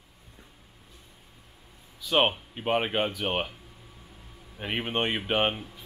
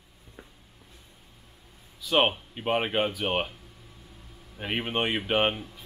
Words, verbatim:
So, you bought a Godzilla, and even though you've done